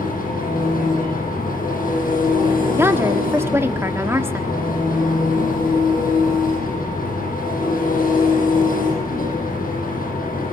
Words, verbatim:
Yonder, the first wedding card on our side.